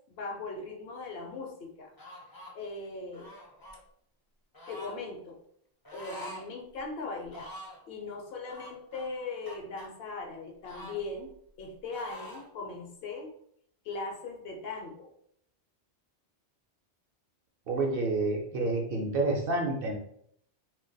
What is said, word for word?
bajo el ritmo de la música. Eh, te comento, eh, a mí me encanta bailar y no solamente danza árabe, también este año comencé clases de tango. Oye, qué, qué interesante.